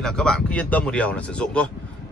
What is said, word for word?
là các bạn cứ yên tâm một điều là sử dụng thôi.